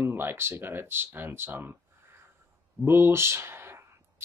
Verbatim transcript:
like cigarettes and some booze.